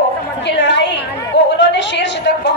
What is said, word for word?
की लड़ाई को उन्होंने शीर्ष तक